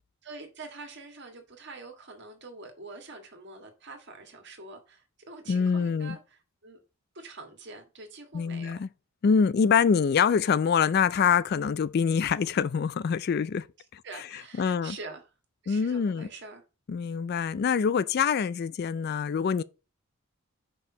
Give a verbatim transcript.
所以在他身上就不太有可能，就我我想沉默了，他反而想说，这种情况应该，嗯。嗯，不常见，对，几乎没有。明白，嗯，一般你要是沉默了，那他可能就比你还沉默，是不是？嗯，是，是，是这么回嗯，事儿。明白。那如果家人之间呢？如果你